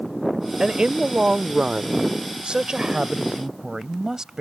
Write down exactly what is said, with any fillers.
And in the long run, such a habit of inquiry must